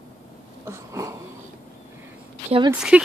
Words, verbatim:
Kevin's